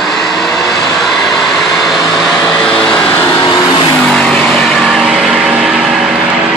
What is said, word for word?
(no speech)